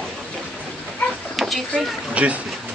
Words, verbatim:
G three? G three.